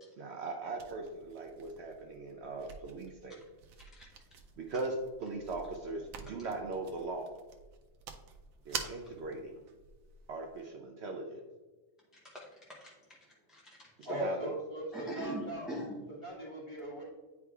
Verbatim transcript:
Now, I, I personally like what's happening in uh, policing. Because police officers do not know the law, they're integrating artificial intelligence. Oh, so, so, so, now, so now they will be aware.